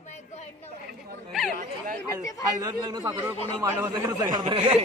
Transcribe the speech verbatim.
हल्लत लग्न साखर कोण मांडव कसं करतो